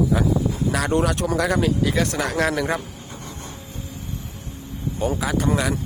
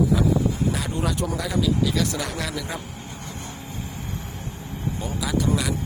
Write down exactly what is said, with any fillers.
นะน่าดูน่าชมกันครับนี่อีกลักษณะงานหนึ่งครับของการทำงาน